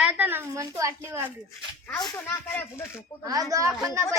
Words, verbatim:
આતા ને મન તો આટલી વાગ્યું આવ તો ના કરે ભૂડો ધોકો તો આ દવાખાના